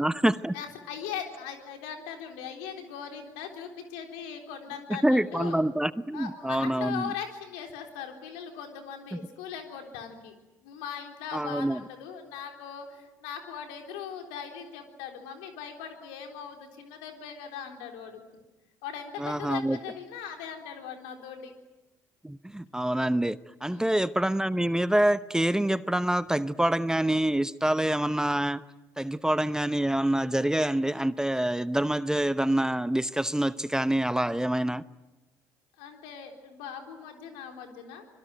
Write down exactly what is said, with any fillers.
అస అయ్యే అయ్ అదంటారు చూడండి. అయ్యేది గోరింత చూపిచ్చేది కొండంత అన్నట్టు కొండంత. ఆహ్, అట్లా అవునవును. ఓవర్ యాక్షన్ చేసేస్తారు పిల్లలు కొంతమంది స్కూల్ ఎగ్గొట్టడానికి. మా ఇంట్లో ఆ అవును. బాధుండదు. నాకు నాకు వాడు ఎదురు ధైర్యం చెప్తాడు. "మమ్మీ భయపడకు ఏమవ్వదు చిన్న దెబ్బే గదా!" అంటాడు వాడు. వాడెంత పెద్ద ఆహా! దెబ్బ ఓకే. తగిలినా అదే అంటాడు వాడు నాతోటి. అవునండి. అంటే ఎప్పుడన్నా మీ మీద కేరింగ్ ఎప్పుడన్నా తగ్గిపోవడం గాని, ఇష్టాలు ఏమన్నా తగ్గిపోవడం గాని ఏమన్నా జరిగాయండి? అంటే ఇద్దరి మధ్య ఏదన్నా డిస్కషనొచ్చి కానీ అలా ఏమైనా? అంటే బాబు మధ్య, నా మధ్యనా?